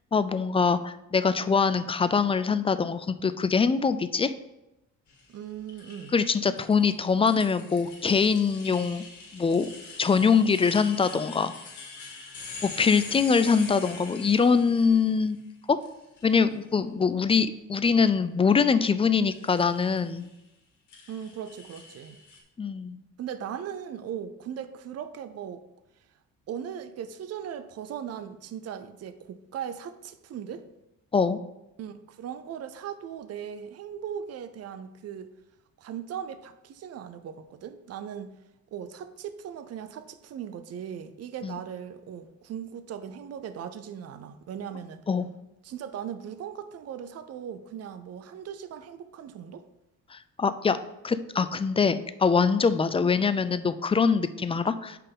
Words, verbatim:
아, 뭔가 내가 좋아하는 가방을 산다던가, 그럼 또 그게 행복이지? 음, 음. 그리고 진짜 돈이 더 많으면 뭐 개인용, 뭐 전용기를 산다던가, 뭐 빌딩을 산다던가, 뭐 이런 거? 왜냐면 그 뭐 우리, 우리는 모르는 기분이니까 나는, 음, 그렇지, 그렇지. 음, 근데 나는, 어, 근데 그렇게 뭐, 어느 이렇게 수준을 벗어난 진짜 이제 고가의 사치품들? 어, 음, 그런 거를 사도 내 행복에 대한 그 관점이 바뀌지는 않을 것 같거든? 나는, 어, 사치품은 그냥 사치품인 거지. 이게 음, 나를, 어, 궁극적인 행복에 놔주지는 않아. 왜냐하면은, 어. 진짜 나는 물건 같은 거를 사도 그냥 뭐 한두 시간 행복한 정도? 아, 야, 그, 아, 근데, 아, 완전 맞아. 왜냐면은 너 그런 느낌 알아?